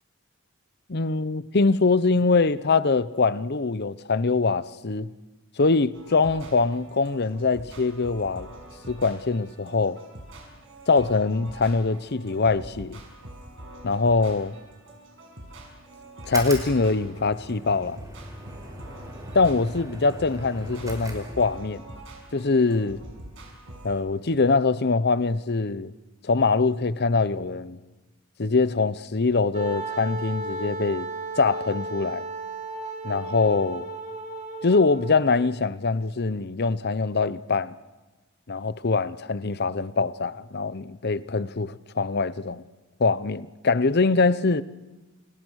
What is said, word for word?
嗯，听说是因为它的管路有残留瓦斯，所以装潢工人在切割瓦斯管线的时候，造成残留的气体外泄，然后才会进而引发气爆啦。但我是比较震撼的是说那个画面，就是呃，我记得那时候新闻画面是从马路可以看到有人直接从十一楼的餐厅直接被炸喷出来，然后就是我比较难以想象，就是你用餐用到一半，然后突然餐厅发生爆炸，然后你被喷出窗外这种画面，感觉这应该是